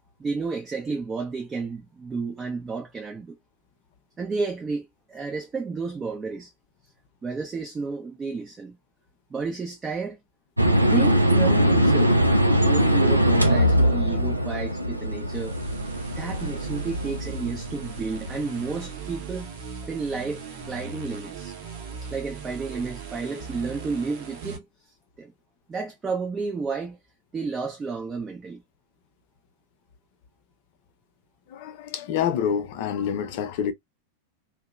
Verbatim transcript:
They know exactly what they can do and what cannot do, and they agree, uh, respect those boundaries. Weather says no, they listen. Body says tired, they ground themselves. No ego contracts, no ego fights with nature. That maturity takes a years to build, and most people spend life fighting limits. Like in fighting limits, pilots learn to live within them. That's probably why they last longer mentally. Yeah, bro, and limits actually